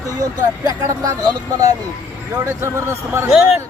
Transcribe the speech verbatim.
येऊन त्या पॅकाडात लाच घालूत म्हणा आम्ही एवढे जबरदस्त मला